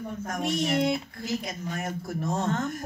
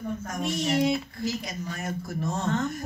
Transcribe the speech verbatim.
Quick. Quick and mild kuno.